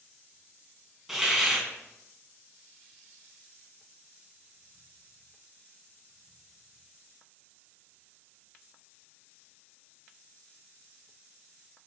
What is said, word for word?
(no speech)